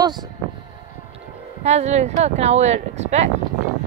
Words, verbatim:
As a result, can I expect?